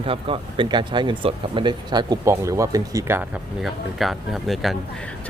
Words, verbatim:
ครับก็เป็นการใช้เงินสดครับไม่ได้ใช้คูปองหรือว่าเป็นคีย์การ์ดครับนี่ครับเป็นการ์ดนะครับในการใช้